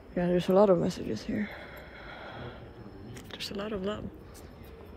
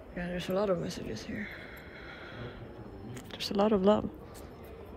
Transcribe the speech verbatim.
Yeah, there's a lot of messages here. There's a lot of love.